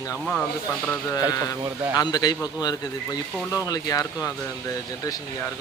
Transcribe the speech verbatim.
எங்கள் அம்மா வந்து பண்ணுறது அந்த கைப்பக்குவம் இருக்குது. இப்போ இப்போ உள்ளவங்களுக்கு யாருக்கும் அது அந்த ஜென்ரேஷனுக்கு யாருக்கும்